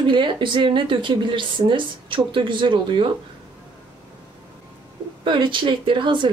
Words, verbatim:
bile üzerine dökebilirsiniz. Çok da güzel oluyor. Böyle çilekleri hazırlayın.